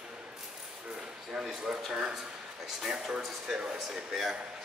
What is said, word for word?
Good. See on these left turns, I snap towards his tail, I say back,